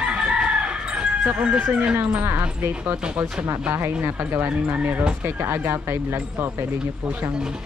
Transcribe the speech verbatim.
So kung gusto niyo ng mga update po tungkol sa bahay na paggawa ni Mami Rose kay Kaagapay Vlog po, pwede niyo po siyang